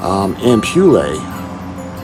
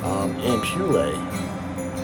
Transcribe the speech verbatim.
um, Ampullae